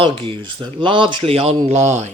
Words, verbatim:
argues that largely online